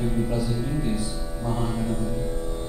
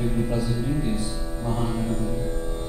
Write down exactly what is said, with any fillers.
We be presenting this Mahaganapathi.